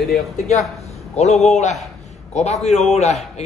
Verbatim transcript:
Đây phân tích nhá. Có logo này, có mã quy rờ này.